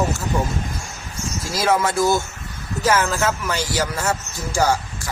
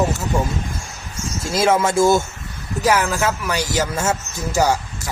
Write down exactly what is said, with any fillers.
ครับผมทีนี้เรามาดูทุกอย่างนะครับใหม่เอี่ยมนะครับจึงจะ